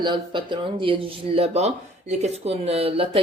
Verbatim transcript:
الباترون ديال الجلابه اللي كتكون لا